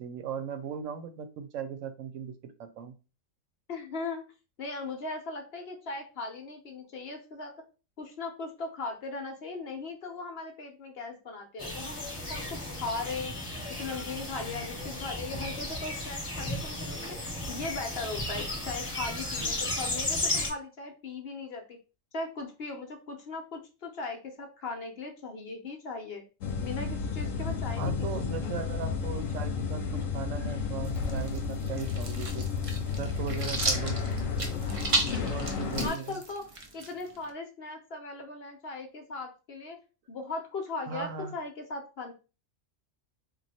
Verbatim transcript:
जी, और मैं बोल रहा हूँ बट मैं खुद चाय के साथ नमकीन बिस्किट खाता हूँ। नहीं यार, मुझे ऐसा लगता है कि चाय खाली नहीं पीनी चाहिए, उसके साथ कुछ ना कुछ तो खाते रहना चाहिए, नहीं तो वो हमारे पेट में गैस बनाती है। अगर हम उसके साथ कुछ खा रहे हैं, जैसे नमकीन खा लिया, बिस्किट खा लिया, या हल्के से कोई स्नैक्स खा लिया, तो मुझे लगता है ये बेटर होता है कि चाय खाली पीने से। और मेरे से तो खाली चाय पी भी नहीं जाती, चाहे कुछ भी हो, मुझे कुछ ना कुछ तो चाय के साथ खाने के लिए चाहिए ही चाहिए। बिना किसी चीज के मैं चाय हाँ नहीं पी तो सकती। जैसे अगर आपको चाय के साथ कुछ खाना है तो आप चाय के साथ क्या ही खाओगे फिर? रस्क वगैरह खा लो, और फिर वही। आजकल तो इतने सारे स्नैक्स अवेलेबल हैं चाय के साथ के लिए, बहुत कुछ आ गया हाँ है अब तो हाँ, चाय के साथ खाने।